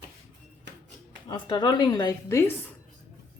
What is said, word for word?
After rolling like this,